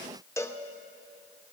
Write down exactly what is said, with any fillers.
(no speech)